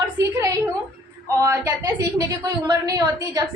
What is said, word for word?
और सीख रही हूँ। और कहते हैं सीखने की कोई उम्र नहीं होती। जब